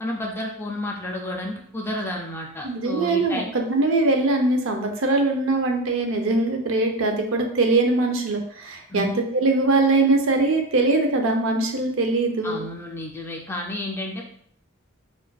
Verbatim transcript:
మన పెద్దలు ఫోన్ మాట్లాడుకోవడానికి కుదరదనమాట. సో, నిజంగా ఈ టైం ఒక్కదానివే వెళ్లి అన్ని సంవత్సరాలు ఉన్నావంటే నిజంగా గ్రేట్. అది కూడా తెలియని మనుషులు. ఎంత హ్మ్. తెలుగు వాళ్ళైనా సరే తెలియదు కదా! మనుషులు తెలీదు. అవును. నిజమే. కానీ ఏంటంటే